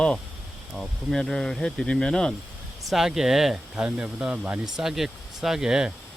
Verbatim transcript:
어, 구매를 해 드리면은 싸게, 다른 데보다 많이 싸게 싸게